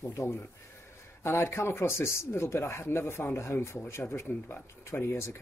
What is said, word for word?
more dominant. And I'd come across this little bit I had never found a home for, which I'd written about twenty years ago.